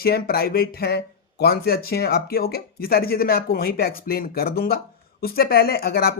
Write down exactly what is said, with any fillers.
अच्छे हैं, प्राइवेट हैं, कौन से अच्छे हैं आपके, ओके। ये सारी चीजें मैं आपको वहीं पे एक्सप्लेन कर दूंगा। उससे पहले अगर आपको